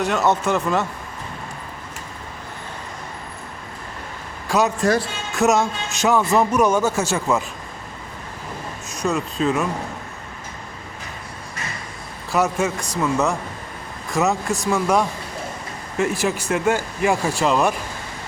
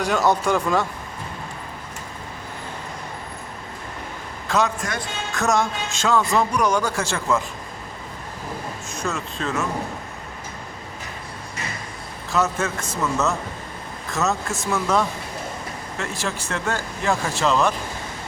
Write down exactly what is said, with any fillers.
Aracın alt tarafına karter, krank, şanzıman, buralarda kaçak var. Şöyle tutuyorum. Karter kısmında, krank kısmında ve iç akislerde yağ kaçağı var.